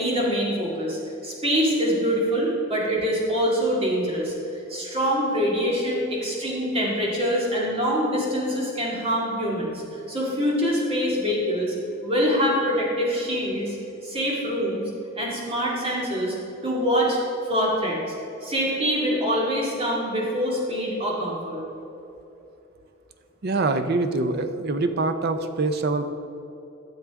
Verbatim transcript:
be the main focus. Space is beautiful, but it is also dangerous. Strong radiation, extreme temperatures, and long distances can harm humans. So, future space vehicles will have protective shields, safe rooms, and smart sensors to watch for threats. Safety will always come before speed or comfort. Yeah, I agree with you. E- Every part of space travel